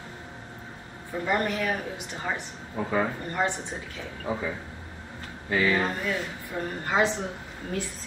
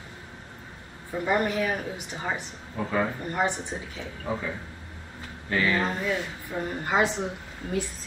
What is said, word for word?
From Birmingham, it was to Hartselle. Okay. From Hartselle to Decatur. Okay. And now I'm here from Hartselle, Mississippi.